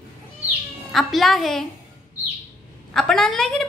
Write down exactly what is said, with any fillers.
आपला आहे, आपण आणलाय की